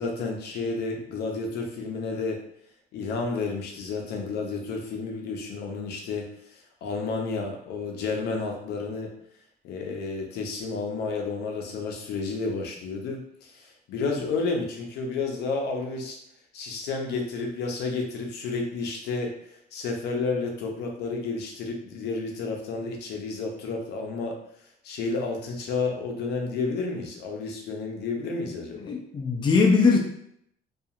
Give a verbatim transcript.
Zaten şeye de Gladyatör filmine de ilham vermişti. Zaten Gladyatör filmi biliyorsun, onun işte Almanya o Cermen halklarını e, teslim alma ya da onlarla savaş süreciyle başlıyordu. Biraz öyle mi? Çünkü biraz daha ağır sistem getirip, yasa getirip sürekli işte seferlerle toprakları geliştirip diğer bir taraftan da içeriği zapturapt alma şeyle altın çağı o dönem diyebilir miyiz? Aulis dönemi diyebilir miyiz acaba? Diyebilir